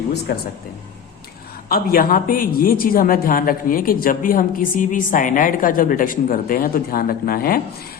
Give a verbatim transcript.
Use कर सकते हैं। अब यहाँ पे ये चीज हमें ध्यान रखनी है कि जब भी हम किसी भी साइनाइड का जब डिटेक्शन करते हैं तो ध्यान रखना है